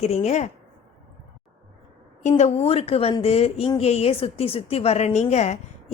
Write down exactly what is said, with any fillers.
இருக்கிறீங்க. இந்த ஊருக்கு வந்து இங்கேயே சுற்றி சுற்றி வர்ற நீங்கள்